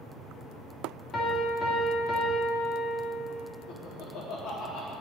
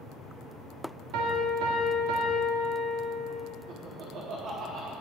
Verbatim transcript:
(no speech)